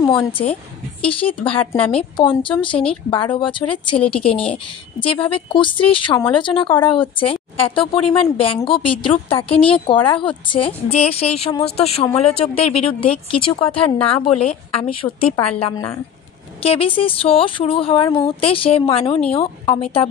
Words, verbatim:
মঞ্চে ঈশিত ভাট নামে পঞ্চম শ্রেণীর বারো বছরের ছেলেটিকে নিয়ে যেভাবে কুশ্রীর সমালোচনা করা হচ্ছে, এত পরিমাণ ব্যঙ্গ বিদ্রূপ তাকে নিয়ে করা হচ্ছে যে সেই সমস্ত সমালোচকদের বিরুদ্ধে কিছু কথা না বলে আমি সত্যি পারলাম না। কেবিসি শো শুরু হওয়ার মুহূর্তে সে মাননীয় অমিতাভ